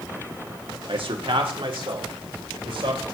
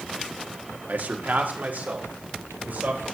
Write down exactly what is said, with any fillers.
I surpass myself to suffer